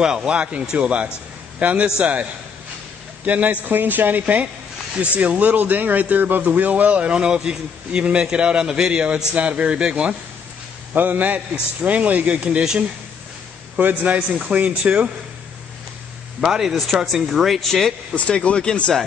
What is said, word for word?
Well, locking toolbox. Down this side, get a nice clean shiny paint. You see a little ding right there above the wheel well. I don't know if you can even make it out on the video. It's not a very big one. Other than that, extremely good condition. Hood's nice and clean too. Body of this truck's in great shape. Let's take a look inside.